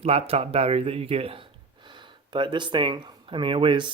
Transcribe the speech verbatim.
laptop battery that you get. But this thing, I mean, it weighs